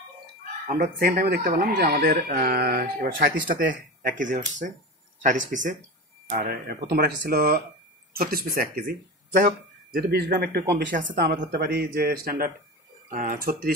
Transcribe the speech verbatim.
আমরা সেম টাইমে দেখতে পেলাম যে আমাদের এবার সাঁত্রিশটাতে এক কেজি আসছে, সাঁত্রিশ পিসে, আর প্রথমবার এসেছিল ছত্রিশ পিসে এক কেজি। যাই হোক, যেহেতু বিশ গ্রাম একটু কম বেশি আছে, তো আমরা ধরতে পারি যে স্ট্যান্ডার্ড ছত্রিশ